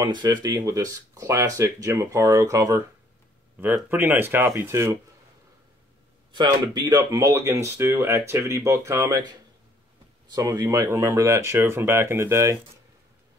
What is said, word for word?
one fifty with this classic Jim Aparo cover. Very pretty nice copy too. Found the beat up Mulligan Stew activity book comic. Some of you might remember that show from back in the day.